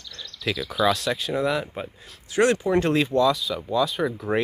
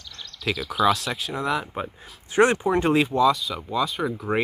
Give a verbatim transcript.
take a cross section of that. But it's really important to leave wasps up. Wasps are a great